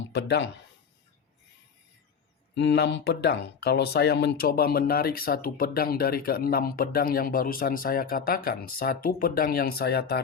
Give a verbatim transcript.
pedang. Enam pedang. Kalau saya mencoba menarik satu pedang dari keenam pedang yang barusan saya katakan, satu pedang yang saya tarik